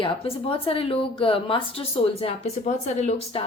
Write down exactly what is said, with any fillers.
आप में से बहुत सारे लोग मास्टर सोल्स हैं, आप में से बहुत सारे लोग स्टार